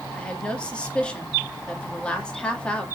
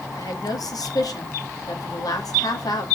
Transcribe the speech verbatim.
I had no suspicion that for the last half hour